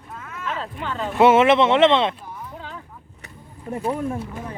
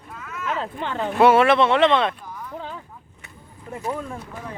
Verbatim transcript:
போங்க உள்ள போங்க உள்ள போங்க